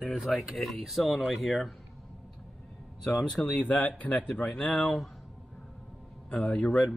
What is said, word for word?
there's like a solenoid here. So I'm just going to leave that connected right now. Uh, your red